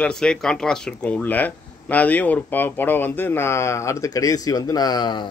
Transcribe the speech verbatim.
கலர்ஸ்லேயே contrast இருக்கும் உள்ள. நான் அதையும் ஒரு ப படம் வந்து நான் அடுத்த கடைசி வந்து நான்